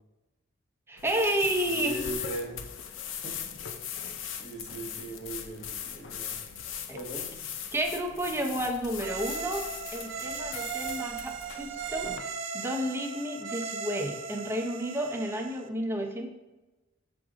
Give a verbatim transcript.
¡Ey! Sí, sí, sí, muy bien. ¿Qué grupo llevó al número uno el tema de Thelma Houston, Don't Leave Me This Way, en Reino Unido en el año mil novecientos?